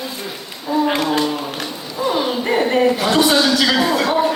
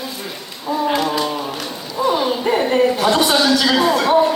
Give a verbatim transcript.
어, 어, 네, 네. 가족 사진 찍을 때. 어, 어.